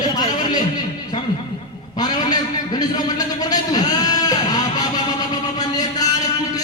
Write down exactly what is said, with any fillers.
पारावरले पारावरले गणेशराव म्हटलं तर पोरगा आहे तू.